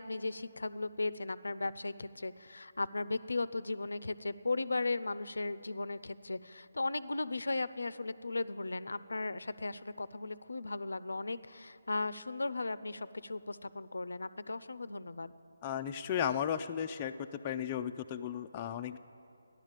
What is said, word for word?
আপনি যে শিক্ষাগুলো পেয়েছেন আপনার ব্যবসায়িক ক্ষেত্রে, আপনার ব্যক্তিগত জীবনের ক্ষেত্রে, পরিবারের মানুষের জীবনের ক্ষেত্রে, তো অনেকগুলো বিষয় আপনি আসলে তুলে ধরলেন। আপনার সাথে আসলে কথা বলে খুবই ভালো লাগলো। অনেক সুন্দরভাবে আপনি সবকিছু উপস্থাপন করলেন। আপনাকে অসংখ্য ধন্যবাদ। নিশ্চয়ই আমারও আসলে শেয়ার করতে পারি নিজের অভিজ্ঞতাগুলো অনেক